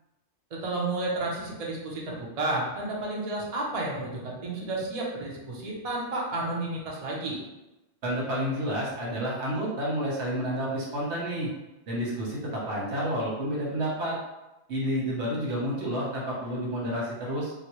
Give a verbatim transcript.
Setelah mulai transisi ke diskusi terbuka, tanda paling jelas apa yang menunjukkan tim sudah siap berdiskusi tanpa anonimitas lagi? Tanda paling jelas adalah anggota mulai saling menanggapi spontan nih, dan diskusi tetap lancar walaupun beda pendapat. Ide-ide baru juga muncul loh tanpa perlu dimoderasi terus.